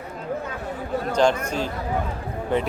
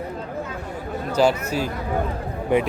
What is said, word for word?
jersey